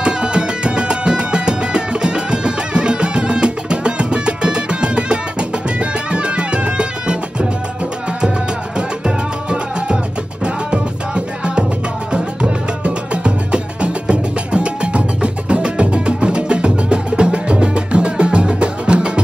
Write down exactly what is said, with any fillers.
(no speech)